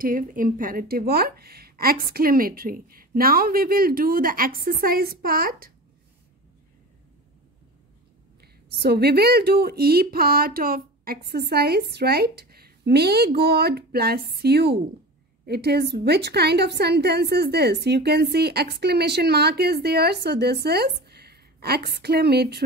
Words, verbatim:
adjective, imperative or exclamatory. Now we will do the exercise part. So we will do E part of exercise, right? May God bless you. It is which kind of sentence is this? You can see exclamation mark is there. So this is exclamatory.